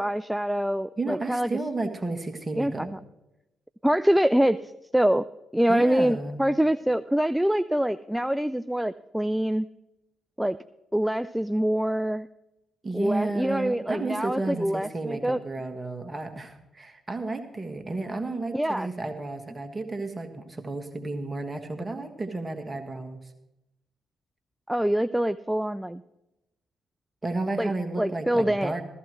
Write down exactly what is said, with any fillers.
eyeshadow. You know, like, I still like, like twenty sixteen makeup. Parts of it hits still. You know yeah. what I mean? Parts of it still, because I do like the like nowadays it's more like clean, like less is more. Yeah, less, you know what I mean? Like now it's like less makeup. makeup girl though. I I liked it, and then I don't like yeah. today's eyebrows. Like I get that it's like supposed to be more natural, but I like the dramatic eyebrows. Oh, you like the like full on like. Like I like, like how they look like, like, filled like in. dark